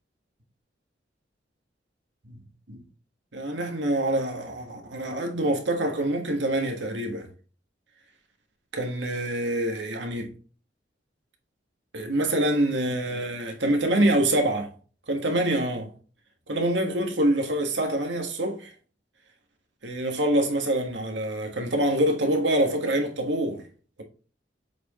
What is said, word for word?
يعني احنا على على قد ما افتكر كان ممكن تمانية تقريبا. كان آه، يعني مثلا آه، تم- تمانية او سبعة، كان تمانية اه. كنا ممكن ندخل خ- الساعة تمانية الصبح، آه، نخلص مثلا على، كان طبعا غير الطابور بقى، لو فاكر ايام الطابور.